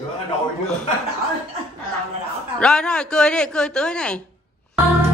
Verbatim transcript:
Rồi thôi cười đi, cười tươi này.